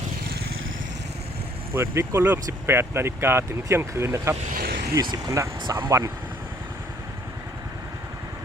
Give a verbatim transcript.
เปิดวิกก็เริ่มสิบแปดนาฬิกาถึงเที่ยงคืนนะครับยี่สิบคณะสามวัน